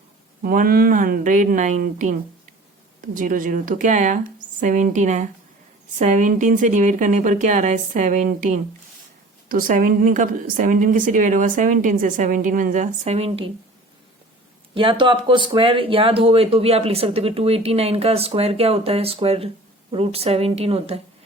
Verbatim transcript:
One hundred nineteen, तो zero zero तो क्या आया, सेवनटीन आया। सेवनटीन से डिवाइड करने पर क्या आ रहा है, सेवनटीन, तो सेवनटीन का सेवनटीन किससे डिवाइड होगा, सेवनटीन से, सेवनटीन बन जा सेवनटीन। या तो आपको स्क्वायर याद होवे तो भी आप लिख सकते हो कि टू एटी नाइन का स्क्वायर क्या होता है, स्क्वायर रूट सेवनटीन होता है।